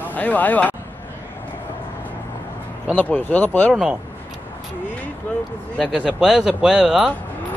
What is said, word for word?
Ahí va, ahí va. ¿Qué onda, pollo? ¿Se vas a poder o no? Sí, claro que sí. De que se puede, se puede, ¿verdad?